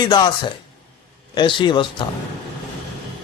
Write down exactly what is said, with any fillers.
दास है, ऐसी अवस्था।